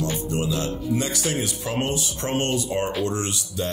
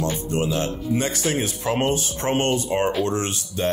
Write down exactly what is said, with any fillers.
month doing that. Next thing is promos. Promos are orders that